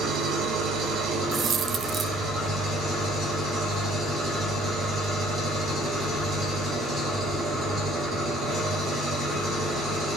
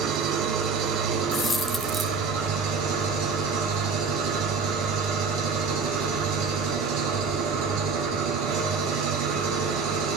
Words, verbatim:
(no speech)